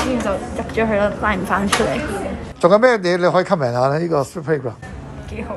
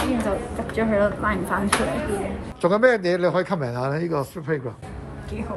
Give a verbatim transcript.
然就入咗去啦，帶唔翻出嚟。仲有咩嘢你可以 comment 下咧？呢個 Super Playground 幾好。